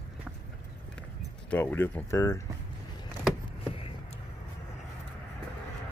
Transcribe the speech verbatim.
Start with this one first.